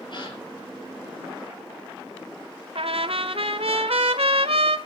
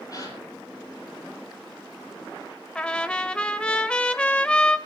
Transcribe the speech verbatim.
(no speech)